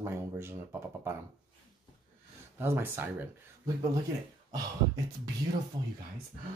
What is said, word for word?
My own version of pa-pa-pa-pam. That was my siren. Look, but look at it. Oh, it's beautiful, you guys.